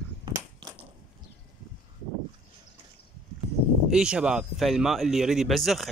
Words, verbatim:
اي شباب، فالماء اللي يريد يبزر